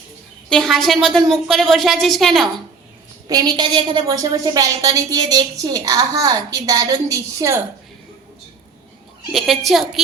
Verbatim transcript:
তুই হাঁসের মতন মুখ করে বসে আছিস কেন? প্রেমিকা যে এখানে বসে বসে ব্যালকনি দিয়ে দেখছে, আহা কি দারুণ দৃশ্য, দেখেছ কি